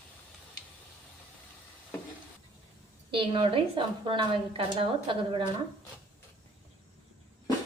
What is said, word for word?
ಈಗ ನೋಡ್ರಿ ಸಂಪೂರ್ಣವಾಗಿ ಕರ್ದಾವು, ತೆಗೆದು ಬಿಡೋಣ.